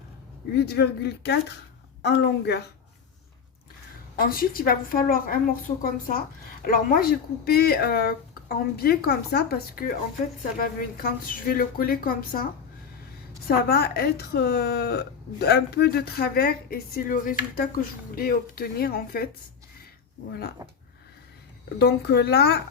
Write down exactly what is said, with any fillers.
huit virgule quatre en longueur. Ensuite, il va vous falloir un morceau comme ça. Alors moi, j'ai coupé euh, en biais comme ça parce que en fait, ça va venir, quand je vais le coller comme ça, ça va être euh, un peu de travers et c'est le résultat que je voulais obtenir en fait. Voilà. Donc euh, là,